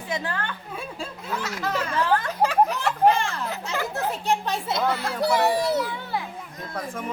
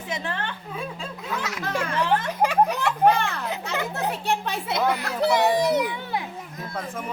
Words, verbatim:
no? No? Tadi tuh si Ken paisa. Oh,